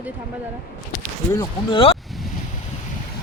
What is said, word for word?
थांबा जरा